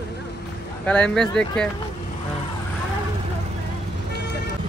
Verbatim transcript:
कल एम्बियंस देख के